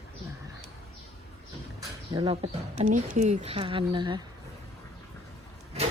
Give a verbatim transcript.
เดี๋ยวเราก็อันนี้คือคานนะคะ